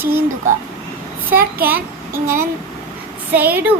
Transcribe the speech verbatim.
ചീന്തുക. Second, ഇങ്ങനെ side